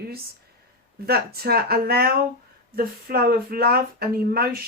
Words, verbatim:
that uh, allow the flow of love and emotion